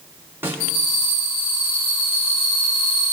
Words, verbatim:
(no speech)